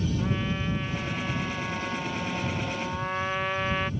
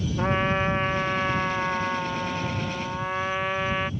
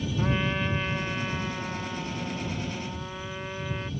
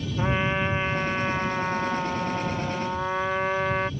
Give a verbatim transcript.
(no speech)